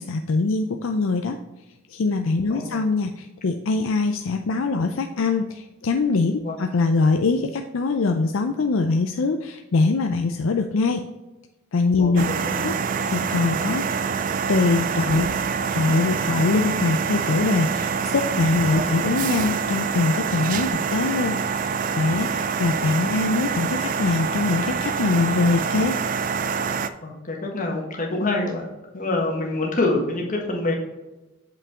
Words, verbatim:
xạ tự nhiên của con người đó. Khi mà bạn nói xong nha, thì a i sẽ báo lỗi phát âm, chấm điểm hoặc là gợi ý cái cách nói gần giống với người bản xứ để mà bạn sửa được ngay. Và nhiều nền tảng thì còn có tùy chọn thoại thoại linh hoạt theo chủ đề, giúp bạn lựa phản ứng nhanh trong từng cái tình huống thực tế luôn. Vậy là bạn đang muốn thử cái cách nào trong những cái cách mà mình vừa liệt kê? Cái cách nào thấy cũng hay các bạn. Nhưng mà mình muốn thử với những cái phần mềm